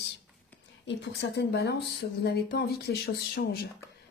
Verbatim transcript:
Et pour certaines balances, vous n'avez pas envie que les choses changent.